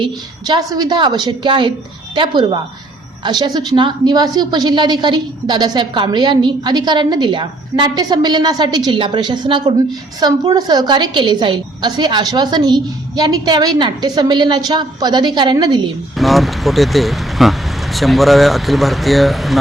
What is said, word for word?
ज्या सुविधा आवश्यक आहेत त्या पुरवा, अशा सूचना निवासी उपजिल्हाधिकारी दादासाहेब कांबळे यांनी अधिकाऱ्यांना दिल्या। नाट्य संमेलनासाठी जिल्हा प्रशासनाकडून संपूर्ण सहकार्य केले जाईल असे आश्वासनही यांनी त्यावेळी नाट्य संमेलनाच्या पदाधिकाऱ्यांना दिले। नॉर्थ कोट येथे शंभराव्या अखिल भारतीय